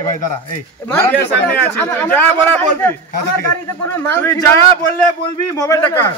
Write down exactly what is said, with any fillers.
ভাই দাঁড়া এই মিডিয়ার সামনে আছিস যা বলা বলবি আমার গাড়িতে কোনো মাল তুই যা বললে বলবি মোবাইলটা কাট